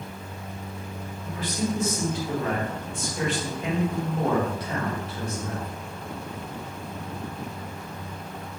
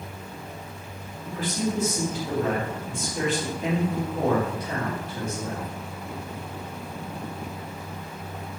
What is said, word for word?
He perceived the sea to the left, and scarcely anything more of the town to his left.